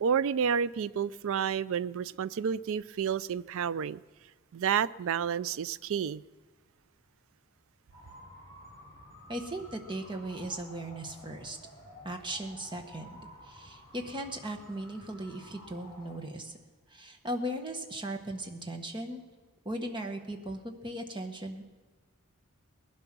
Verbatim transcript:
Ordinary people thrive when responsibility feels empowering. That balance is key. I think the takeaway is awareness first, action second. You can't act meaningfully if you don't notice. Awareness sharpens intention. Ordinary people who pay attention